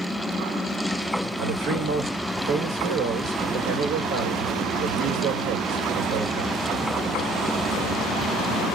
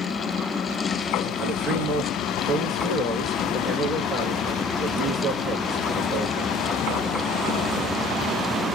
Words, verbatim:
And the three most famous heroes that ever were found that used their pets as their